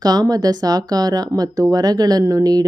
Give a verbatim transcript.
ಕಾಮದ ಸಾಕಾರ ಮತ್ತು ವರಗಳನ್ನು ನೀಡು.